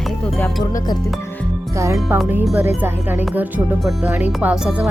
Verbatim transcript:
आहे तो त्या पूर्ण करतील, कारण पाहुणेही बरेच आहेत आणि घर छोटं पडतं आणि पावसाचं